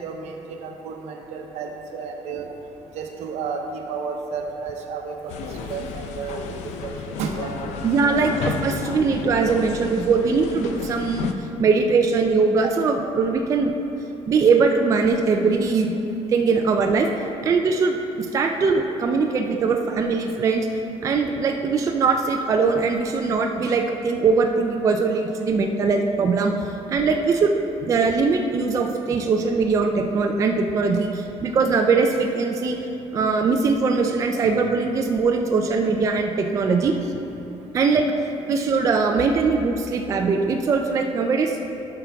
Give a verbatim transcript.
uh, maintain a good mental health and uh, just to uh, keep ourselves as away from the stress and uh, depression and all. Yeah, like uh, first we need to, as I mentioned before, we need to do some meditation, yoga, so uh, we can be able to manage everything in our life. And we should start to communicate with our family, friends, and like we should not sit alone, and we should not be like think overthinking also leads to the mental health problem. And like we should uh, limit use of the social media on technology and technology, because nowadays we can see uh, misinformation and cyberbullying is more in social media and technology. And like we should uh, maintain a good sleep habit. It's also like nowadays